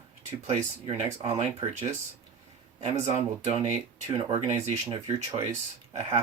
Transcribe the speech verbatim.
to place your next online purchase, Amazon will donate to an organization of your choice a half